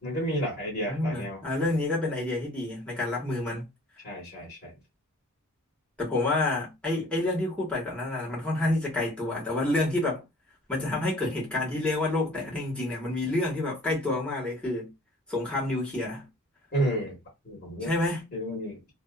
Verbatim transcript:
มันก็มีหลายไอเดียหลายแนวอ่าเรื่องนี้ก็เป็นไอเดียที่ดีในการรับมือมันใช่ใช่ใช่แต่ผมว่าไอ้ไอ้เรื่องที่พูดไปก่อนหน้านั้นมันค่อนข้างที่จะไกลตัวแต่ว่าเรื่องที่แบบมันจะทำให้เกิดเหตุการณ์ที่เรียกว่าโลกแตกได้จริงๆเนี่ยมันมีเรื่องที่แบบใกล้ตัวมากเลยคือสงครามนิวเคลียร์เออผมก็ใช่ไหมในเรื่องนี้